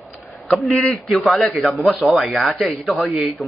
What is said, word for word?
咁呢啲叫法咧，其實冇乜所謂㗎，即係亦都可以用。